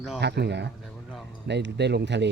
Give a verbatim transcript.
ภาคเหนือได้ได้ลงทะเล